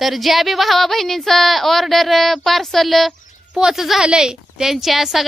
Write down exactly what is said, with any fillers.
तर ज्या बी भावा बहिणींचं ऑर्डर पार्सल पोच झालंय त्यांच्या सगळ्या